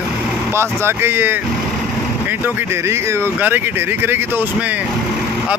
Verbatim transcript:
पास जाके ये ईंटों की ढेरी गारे की ढेरी करेगी तो उसमें